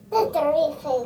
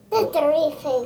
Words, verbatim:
The three fingers.